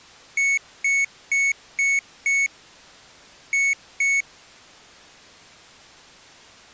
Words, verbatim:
(no speech)